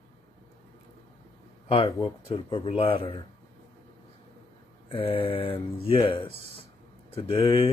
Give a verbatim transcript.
Hi, welcome to the Purple Ladder. And yes, today